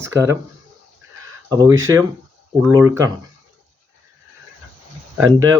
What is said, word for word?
നമസ്കാരം. അപ്പോൾ വിഷയം ഉള്ളൊഴുക്കാണ്. എൻ്റെ